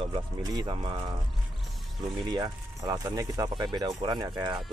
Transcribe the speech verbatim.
dua belas mili sama sepuluh mili ya. Alasannya kita pakai beda ukuran ya, kayak